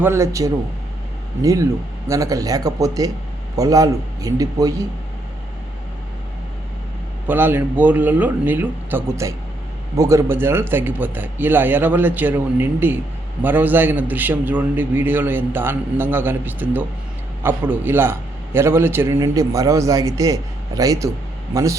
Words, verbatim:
వల్ల చెరువు నీళ్లు గనక లేకపోతే పొలాలు ఎండిపోయి పొలాలు బోర్లలో నీళ్లు తగ్గుతాయి, భూగర్భ జలాలు తగ్గిపోతాయి. ఇలా ఎర్రవల్ల చెరువు నిండి మరవసాగిన దృశ్యం చూడండి, వీడియోలో ఎంత అందంగా కనిపిస్తుందో. అప్పుడు ఇలా ఎర్రవల్ల చెరువు నుండి మరవసాగితే రైతు మనసు